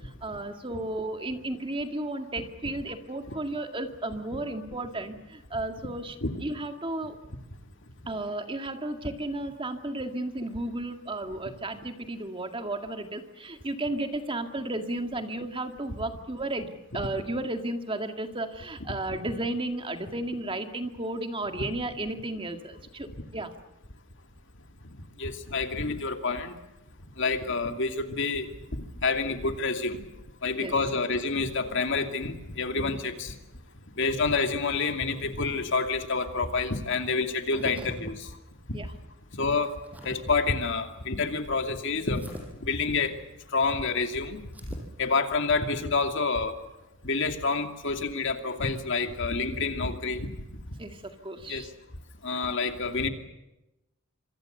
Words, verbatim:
Uh, so in, in creative and tech field, a portfolio is uh, more important. Uh, so sh- you have to uh, you have to check in a sample resumes in Google or, or ChatGPT to whatever whatever it is. You can get a sample resumes, and you have to work your ex- uh, your resumes, whether it is a, uh, designing, uh, designing, writing, coding, or any anything else. Sure. Yeah. Yes, I agree with your point. Like uh, we should be having a good resume. Why? Because Yes. uh, resume is the primary thing everyone checks. Based on the resume only, many people shortlist our profiles and they will schedule the interviews. Yeah. So, best part in uh, interview process is uh, building a strong resume. Apart from that, we should also build a strong social media profiles like uh, LinkedIn, Naukri. Yes, of course. Yes, uh, like uh, we need